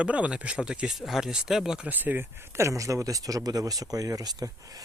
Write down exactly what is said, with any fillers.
Добра, вона пішла в такі гарні стебла красиві. Теж, можливо, десь теж буде високо її рости.